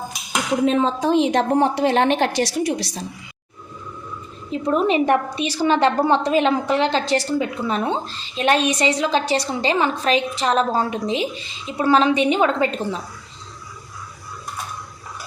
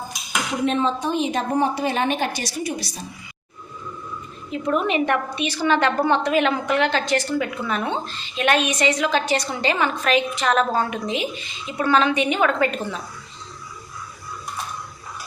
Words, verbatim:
ఇప్పుడు నేను మొత్తం ఈ దెబ్బ మొత్తం ఇలానే కట్ చేసుకుని చూపిస్తాను. ఇప్పుడు నేను దెబ్బ తీసుకున్న దెబ్బ మొత్తం ఇలా ముక్కలుగా కట్ చేసుకుని పెట్టుకున్నాను. ఇలా ఈ సైజులో కట్ చేసుకుంటే మనకు ఫ్రై చాలా బాగుంటుంది. ఇప్పుడు మనం దీన్ని ఉడకబెట్టుకుందాం.